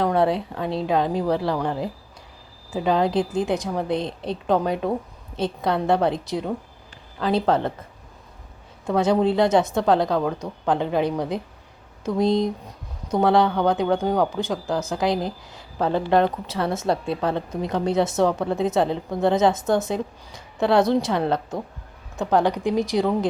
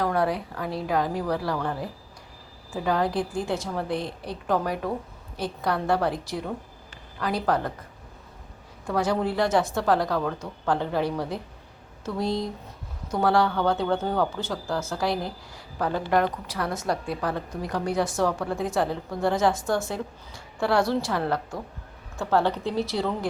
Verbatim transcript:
लावणार आहे आणि डाळ मी वर लावणार आहे. तर डाळ घेतली, त्याच्यामध्ये एक टोमॅटो, एक कांदा बारीक चिरून आणि पालक. तर माझ्या मुलीला जास्त पालक आवडतो पालक डाळीमध्ये. तुम्ही तुम्हाला हवा तेवढा तुम्ही वापरू शकता, असं काही नाही. पालक डाळ खूप छानच लागते. पालक तुम्ही कमी जास्त वापरला तरी चालेल, पण जरा जास्त असेल तर अजून छान लागतो. तर पालक इथे मी चिरून घे